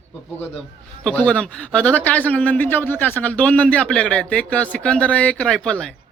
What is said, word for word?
पप्पू कदम पप्पू कदम दादा काय सांगाल नंदींच्या बद्दल काय सांगाल? दोन नंदी आपल्याकडे आहेत, एक सिकंदर आहे, एक रायफल आहे.